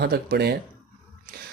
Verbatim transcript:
कहाँ तक पढ़े हैं?